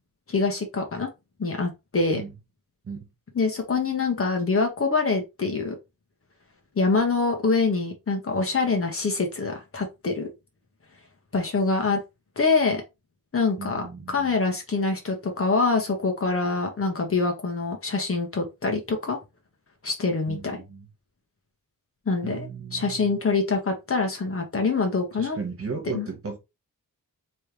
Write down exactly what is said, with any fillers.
東側かなにあって、うん、で、そこになんか琵琶湖バレーっていう山の上になんかおしゃれな施設が建ってる場所があって、なんうかカん。メラ好きな人とかはそこからなんか琵琶湖の写真撮ったりとかしてるうみたい。ん。なんうで写ん。真撮りたかったらそのあたりもどうかな確かに、琵琶湖ってって。ば